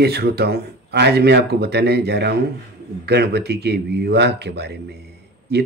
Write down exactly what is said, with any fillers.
श्रोताओं, आज मैं आपको बताने जा रहा हूँ गणपति के विवाह के बारे में। ये